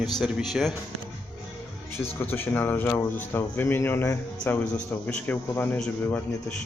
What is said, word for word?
W serwisie wszystko, co się należało, zostało wymienione, cały został wyszkiełkowany, żeby ładnie też